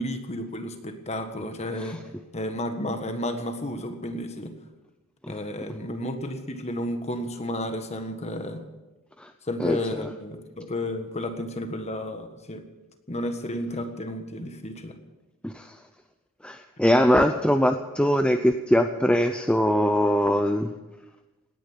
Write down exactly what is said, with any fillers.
liquido, quello spettacolo, cioè è magma, è magma fuso, quindi sì. È molto difficile non consumare sempre, Eh, sempre certo. proprio quell'attenzione, quella, sì, non essere intrattenuti è difficile. E hai un altro mattone che ti ha preso?